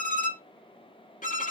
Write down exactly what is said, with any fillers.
(no speech)